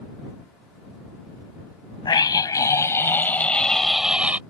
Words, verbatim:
(no speech)